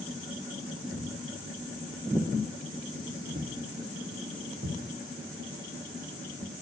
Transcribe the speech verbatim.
(no speech)